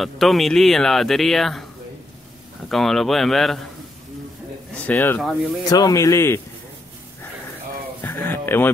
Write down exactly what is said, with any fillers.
Tommy Lee en la batería, como lo pueden ver, señor Tommy Lee. Es muy